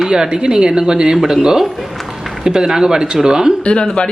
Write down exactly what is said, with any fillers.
ஈயாட்டிக்கு நீங்கள் இன்னும் கொஞ்சம் நேம் விடுங்கோ. இப்போ இதை நாங்கள் வடிச்சு விடுவோம். இதில் வந்து வடி